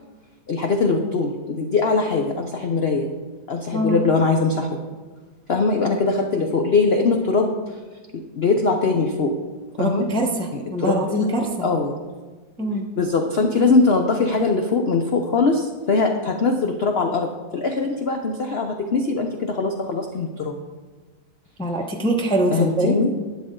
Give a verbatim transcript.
الحاجات اللي بالطول دي, دي اعلى حاجه، امسح المرايه، امسح الدولاب لو انا عايزه امسحه، فاهمه؟ يبقى انا كده خدت اللي فوق. ليه؟ لان التراب بيطلع تاني لفوق، فاهمه؟ كارثه، والله العظيم كارثه. اه بالظبط. فانت لازم تنضفي الحاجه اللي فوق من فوق خالص، فهي هتنزل التراب على الارض، في الاخر انت بقى تمسحي او هتكنسي، يبقى انت كده خلاص تخلصتي من التراب. لا لا تكنيك حلو تصدقي.